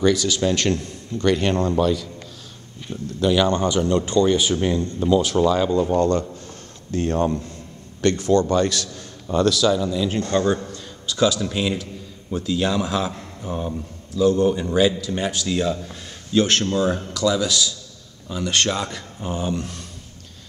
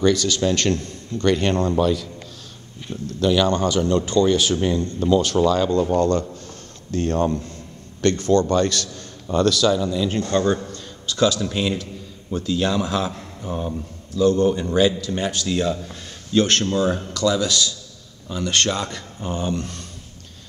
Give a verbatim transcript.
Great suspension, great handling bike. The Yamahas are notorious for being the most reliable of all the, the um, big four bikes. Uh, this side on the engine cover was custom painted with the Yamaha um, logo in red to match the uh, Yoshimura clevis on the shock. Um,